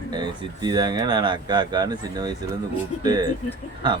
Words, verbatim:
சித்தி தாங்க நான் அக்கா அக்கான்னு சின்ன வயசுலேருந்து கூப்பிட்டு